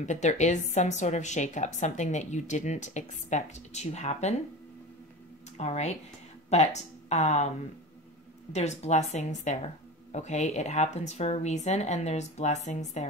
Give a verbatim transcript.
but there is some sort of shakeup, something that you didn't expect to happen. All right. But um, there's blessings there. Okay. It happens for a reason, and there's blessings there.